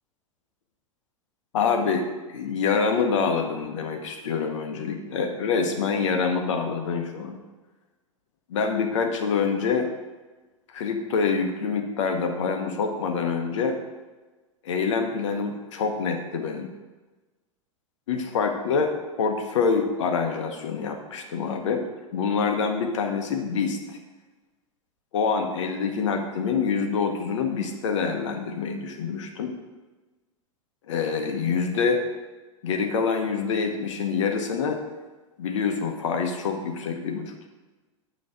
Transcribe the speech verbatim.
Abi yaramı dağladın demek istiyorum öncelikle. Resmen yaramı dağladın şu an. Ben birkaç yıl önce kriptoya yüklü miktarda paramı sokmadan önce eylem planım çok netti benim. Üç farklı portföy aranjasyonu yapmıştım abi. Bunlardan bir tanesi BIST. O an eldeki nakdimin yüzde otuzunu BIST'te değerlendirmeyi düşünmüştüm. Ee, yüzde geri kalan yüzde yetmişin yarısını biliyorsun, faiz çok yüksek, bir buçuk.